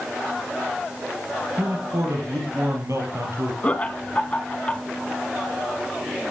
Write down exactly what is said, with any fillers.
Two quart of lukewarm milk on her.